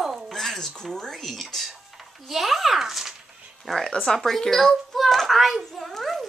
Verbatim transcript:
That is great. Yeah. All right, let's not break you your... You know what I want?